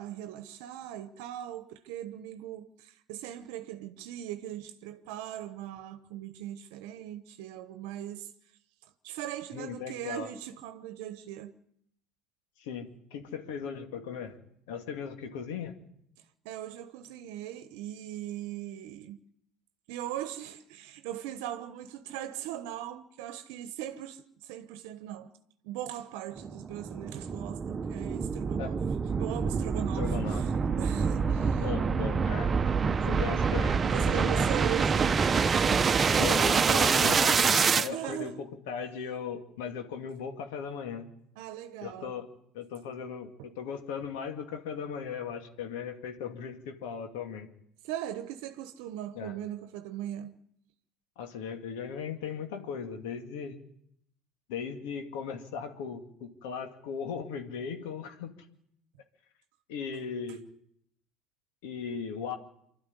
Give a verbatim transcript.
relaxar e tal, porque domingo é sempre aquele dia que a gente prepara uma comidinha diferente, algo mais diferente, né, Sim, do que a legal. gente come no dia a dia. Sim. O que que você fez hoje para comer? É você mesmo que cozinha? É, hoje eu cozinhei e, e hoje eu fiz algo muito tradicional, que eu acho que cem por cento, cem por cento não, boa parte dos brasileiros gostam, que é Tá. estrogonofe. Eu amo estrogonofe. Estrogonofe. Bom, bom. Você, você... Eu acordei um pouco tarde, eu... mas eu comi um bom café da manhã. Ah, Eu tô, legal. eu tô fazendo, eu tô gostando mais do café da manhã, eu acho que é a minha refeição principal atualmente. Sério, o que você costuma É. comer no café da manhã? Nossa, eu já, eu já inventei muita coisa, desde, desde começar com o clássico ovo e bacon e, e waffle.